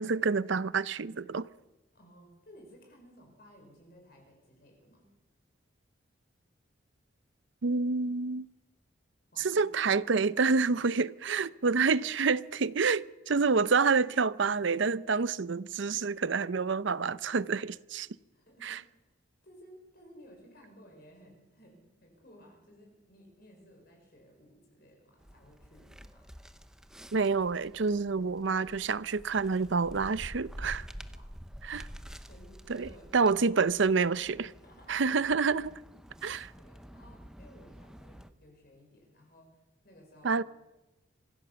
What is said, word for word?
是跟着爸妈去这种。哦，那你是看那种芭蕾舞经队台北之类的吗？嗯，是在台北，但是我也不太确定。就是我知道他在跳芭蕾，但是当时的知识可能还没有办法把它串在一起。但是但是你有去看过，也很很很酷啊！就是你你也是有在学舞之类的吗？才会去。没有诶、就是我妈就想去看，她就把我拉去了。所以所以对，但我自己本身没有学。哦，因为我以前有有学一点，然后那个时芭候